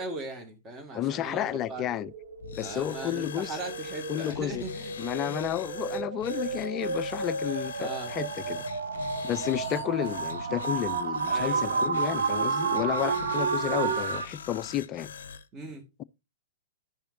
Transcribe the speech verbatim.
أوي يعني فاهم مش عشان هحرق نقعد لك بعدين. يعني، بس آه، هو ما كل انت جزء، حرقت كل حتة. جزء ما انا ما انا انا بقول لك يعني ايه، بشرح لك الف- اه حته كده. بس مش ده كل ال- يعني مش ده كل المسلسل ايوه كله يعني، فاهم قصدي؟ ولا ولا حتى ده الجزء الاول ده حته بسيطه يعني. امم